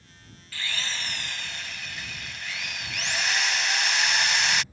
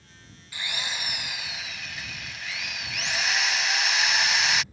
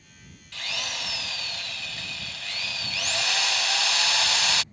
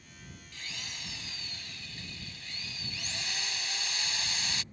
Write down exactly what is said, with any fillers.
(no speech)